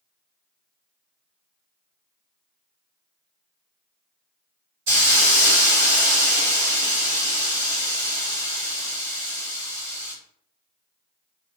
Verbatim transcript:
(no speech)